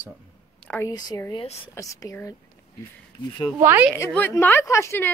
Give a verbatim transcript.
something. Are you serious? A spirit? You, you feel Why? But my question is.